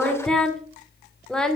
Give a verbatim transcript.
Like that. Land